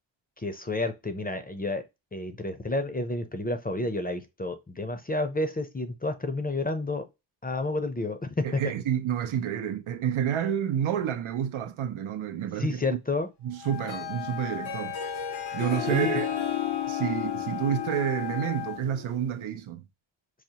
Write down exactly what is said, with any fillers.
Qué suerte. Mira, yo, eh, Interestelar es de mis películas favoritas. Yo la he visto demasiadas veces y en todas termino llorando a moco del tío. Eh, eh, es in- no, es increíble. En, en general, Nolan me gusta bastante, ¿no? Me, me Sí, parece que es un cierto. un súper, un súper director. Yo no sé Uh, si, si tuviste Memento, que es la segunda que hizo.